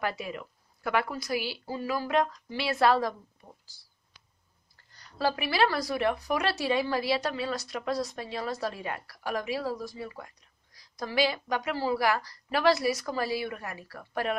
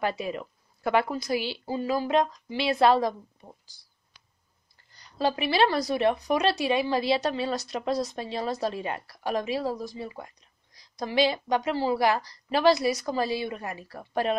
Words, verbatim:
Zapatero, que va aconseguir un nombre més alt de vots. La primera mesura fou retirar immediatament les tropes espanyoles de l'Iraq, a l'abril del dos mil quatre. També va promulgar noves lleis com la Llei Orgànica per a